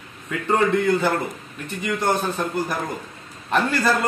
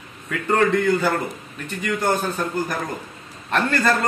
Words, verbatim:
petrol diesel ధరలు, నిత్య జీవితావసర సరుకుల ధరలు, అన్ని ధరలు